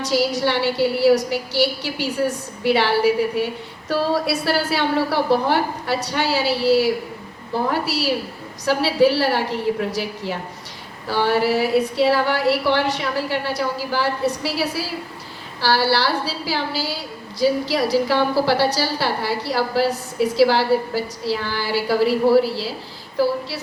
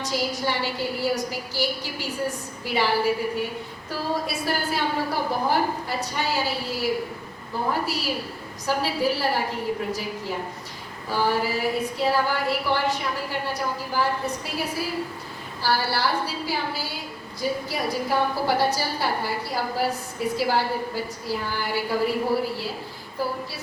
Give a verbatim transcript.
Change लाने के लिए उसमें केक के पीसेस भी डाल देते थे। तो इस तरह से हम लोग का बहुत अच्छा, यानी ये बहुत ही सबने दिल लगा के ये प्रोजेक्ट किया। और इसके अलावा एक और शामिल करना चाहूँगी बात, इसमें कैसे लास्ट दिन पे हमने जिनके जिनका हमको पता चलता था कि अब बस इसके बाद यहाँ रिकवरी हो रही है, तो उनके